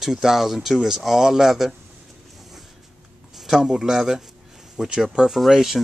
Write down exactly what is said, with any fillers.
two thousand two. It's all leather, tumbled leather, with your perforations